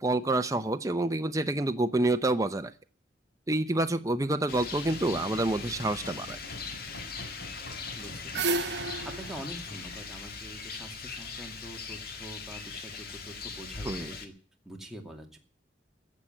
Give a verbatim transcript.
Call করা সহজ এবং দেখবেন যে এটা কিন্তু গোপনীয়তাও বজায় রাখে। তো ইতিবাচক অভিজ্ঞতার গল্প কিন্তু আমাদের মধ্যে সাহসটা বাড়ায়। বুঝতে পেরেছি। আপনাকে অনেক ধন্যবাদ আমাকে এই যে স্বাস্থ্য সংক্রান্ত তথ্য বা বিশ্বাসযোগ্য তথ্য বোঝার হুম। উপায়টি বুঝিয়ে বলার জন্য।